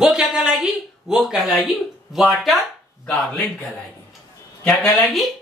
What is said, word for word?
वो क्या कहलाएगी? वो कहलाएगी वाटर गार्लैंड कहलाएगी। क्या कहलाएगी?